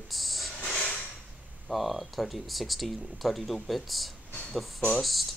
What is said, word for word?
uh, thirty, sixteen, thirty-two bits. The first